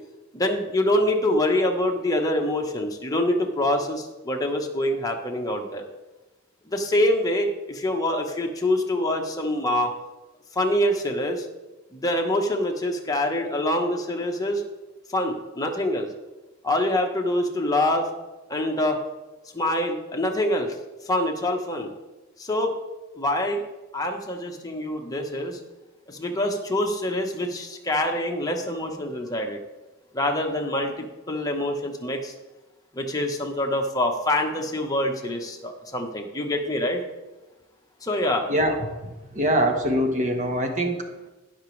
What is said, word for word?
then you don't need to worry about the other emotions. You don't need to process whatever's going happening out there. The same way, if you wa- if you choose to watch some uh, funnier series, the emotion which is carried along the series is fun, nothing else. All you have to do is to laugh and uh, smile and nothing else. Fun, it's all fun. So why I'm suggesting you this is, it's because choose series which carrying less emotions inside it rather than multiple emotions mixed, which is some sort of uh, fantasy world series, uh, something. You get me, right? So yeah. Yeah, yeah, absolutely. You know, I think